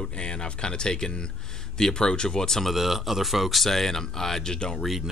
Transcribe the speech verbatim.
and I've kind of taken the approach of what some of the other folks say, and I'm, I just don't read